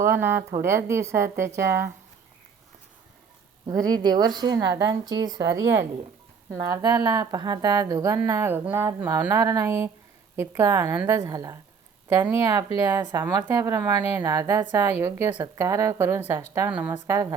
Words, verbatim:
दोघांना थोड्याच दिवसात त्याच्या घरी देवर्षी नारदांची स्वारी आली. नारदाला पाहता दोघांना गगनात मावणार नाही इतका आनंद झाला. त्यांनी आपल्या सामर्थ्याप्रमाणे नारदाचा योग्य सत्कार करून साष्टांग नमस्कार घातला.